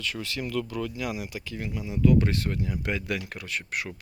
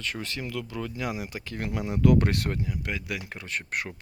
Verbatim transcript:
Усім доброго дня, не такий він в мене добрий сьогодні, опять день коротше, пішов